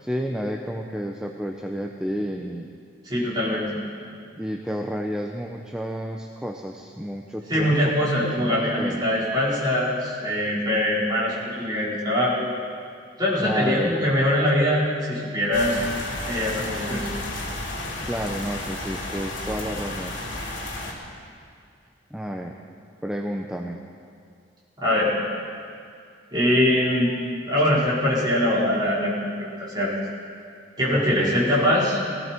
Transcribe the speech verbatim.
Sí, nadie como que se aprovecharía de ti Sí, totalmente. y, y te ahorrarías muchas cosas, mucho Sí, muchas tiempo. cosas, como ami Sí, amistades falsas, eh, fe malas oportunidades de trabajo. Entonces, no sé, te iría claro, como que mejor en la vida si supieras, eh, resolver eso. claro, no, sí, sí, tienes toda la razón. A ver, pregúntame. A ver, em, ah, bueno, esta es parecida a la a la la que me preguntaste antes. ¿Qué prefieres, ser capaz